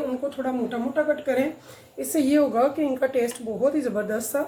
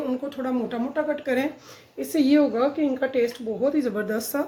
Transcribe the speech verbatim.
उनको थोड़ा मोटा मोटा कट करें। इससे ये होगा कि इनका टेस्ट बहुत ही ज़बरदस्त सा